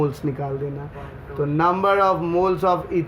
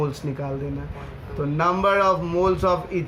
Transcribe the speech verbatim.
moles निकाल देना। तो नंबर ऑफ मोल्स ऑफ